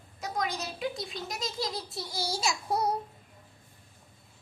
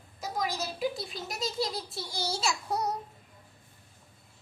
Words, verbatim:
তো পরিদের একটু টিফিনটা দেখিয়ে দিচ্ছি। এই দেখো